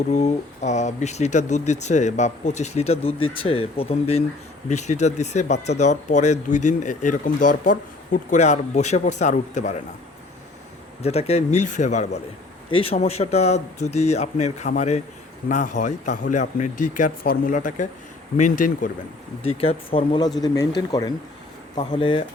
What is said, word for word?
গরু বিশ লিটার দুধ দিচ্ছে বা পঁচিশ লিটার দুধ দিচ্ছে, প্রথম দিন বিশ লিটার দিচ্ছে, বাচ্চা দেওয়ার পরে দুই দিন এরকম দেওয়ার পর হুট করে আর বসে পড়ছে, আর উঠতে পারে না, যেটাকে মিল্ক ফিভার বলে। এই সমস্যাটা যদি আপনার খামারে না হয় তাহলে আপনি ডিক্যাট ফর্মুলাটাকে মেনটেন করবেন। ডিক্যাট ফর্মুলা যদি মেনটেন করেন তাহলে